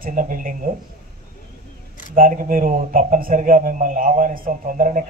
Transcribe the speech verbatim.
చిన్న బిల్డింగ్ దానికి మీరు తప్పనిసరిగా మిమ్మల్ని ఆహ్వానిస్తాం తొందరనే